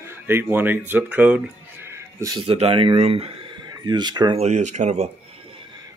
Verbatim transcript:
eight one eight zip code. This is the dining room, used currently as kind of a